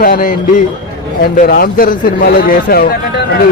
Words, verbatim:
అండి అండ్ రామ్ చరణ్ సినిమాలో చేసావు.